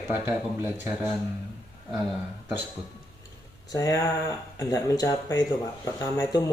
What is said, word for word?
pada pembelajaran uh, tersebut? Saya hendak mencapai itu Pak. Pertama itu